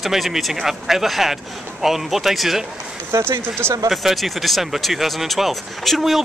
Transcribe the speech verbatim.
Amazing meeting I've ever had on, what date is it? The thirteenth of December. The thirteenth of December two thousand twelve. Shouldn't we all